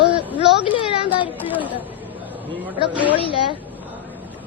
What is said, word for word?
വ്ളോഗിൽ വരാൻ താല്പര്യമുണ്ട്. ഇവിടെ കോളിയില്ലേ